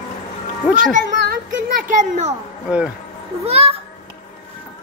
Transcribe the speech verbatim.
هذا المكان كنا كنا ايه